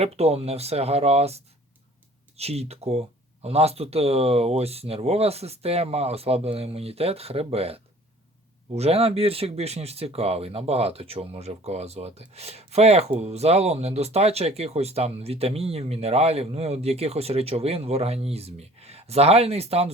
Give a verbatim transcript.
хребтом не все гаразд, чітко. У нас тут ось нервова система, ослаблений імунітет, хребет. Уже набірчик більш ніж цікавий, набагато чого може вказувати. Феху, загалом недостача якихось там вітамінів, мінералів, ну і от якихось речовин в організмі. Загальний стан